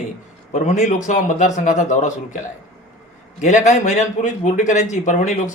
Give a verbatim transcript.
परभणी लोकसभा मतदारसंघाचा दौरा सुरू केला आहे. गेल्या काही महिन्यांपूर्वीच बोर्डीकर यांची परभणी लोकसभा